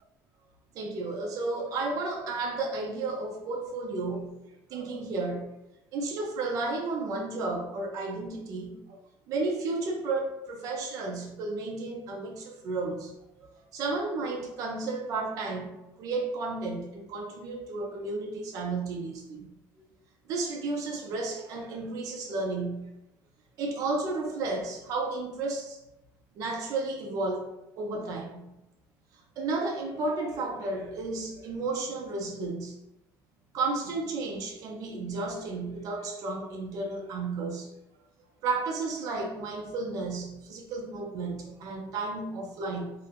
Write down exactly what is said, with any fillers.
Thank you. Uh, So I want to add the idea of portfolio thinking here. Instead of relying on one job or identity, many future pro- professionals will maintain a mix of roles. Someone might consult part time, create content, and contribute to a community simultaneously. This reduces risk and increases learning. It also reflects how interests naturally evolve over time. Another important factor is emotional resilience. Constant change can be exhausting without strong internal anchors. Practices like mindfulness, physical movement, and time offline